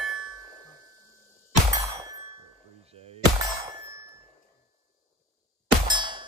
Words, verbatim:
Appreciate it.